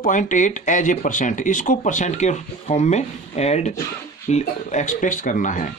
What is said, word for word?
Point eight as a percent, इसको percent के form में ऐड एक्सप्रेस करना है।